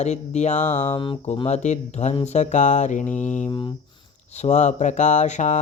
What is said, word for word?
दारिद्र्यां कुमतिध्वंसकारिणीं स्वप्रकाशा